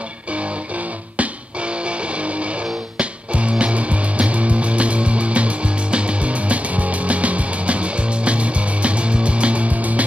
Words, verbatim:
(no speech)